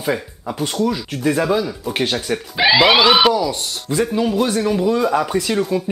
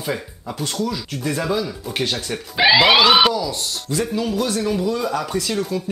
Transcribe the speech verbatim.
Fait un pouce rouge? Tu te désabonnes? Ok, j'accepte. Bonne réponse! Vous êtes nombreux et nombreux à apprécier le contenu